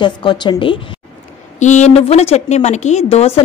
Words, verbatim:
చేసుకోవచ్చండి। ఈ నువ్వుల చట్నీ మనకి దోశ